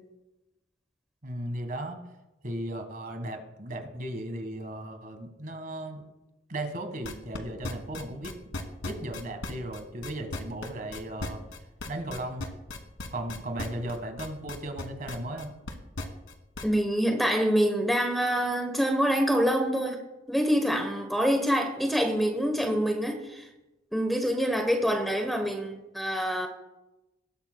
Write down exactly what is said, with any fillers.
Ừ, thì đó, thì ờ, đạp đạp như vậy thì ờ, nó đa số thì dạo giờ trong thành phố mình cũng ít ít giờ đạp đi rồi, chủ yếu giờ chạy bộ lại ờ, đánh cầu lông. Còn còn bạn giờ giờ bạn có mua chơi môn thể thao nào mới không? Mình hiện tại thì mình đang ờ, chơi mỗi đánh cầu lông thôi. Với thi thoảng có đi chạy, đi chạy thì mình cũng chạy một mình ấy. Ừ, ví dụ như là cái tuần đấy mà mình ờ,